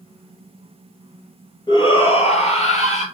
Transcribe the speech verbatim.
(no speech)